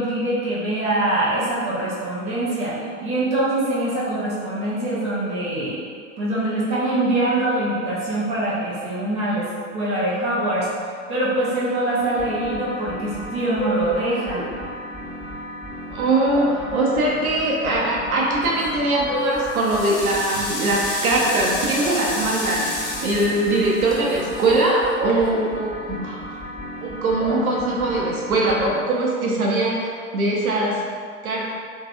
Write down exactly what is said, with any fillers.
pide que vea esa correspondencia y entonces en esa correspondencia es donde, pues donde le están enviando la invitación para que se una a la escuela de Hogwarts, pero pues él no las ha leído porque su tío no lo deja. Oh, o sea que a, aquí también tenía dudas con lo de la, las cartas. ¿Quién se las manda? ¿El director de la escuela o como un consejo de la escuela? ¿O cómo es que sabían de esas cartas?